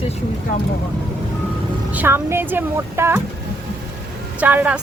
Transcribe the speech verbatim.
সামনে যে মোড়টা চার রাস্তা